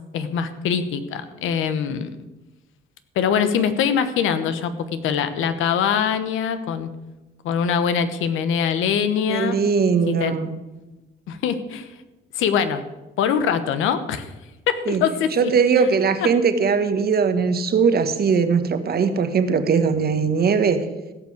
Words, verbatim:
es más crítica. Em, pero bueno, sí me estoy imaginando ya un poquito la, la cabaña con, con una buena chimenea de Qué leña. Sí, lindo. ten- sí, bueno, por un rato, ¿no? No Sí, sé yo te si. digo que la gente que ha vivido en el sur, así de nuestro país, por ejemplo, que es donde hay nieve,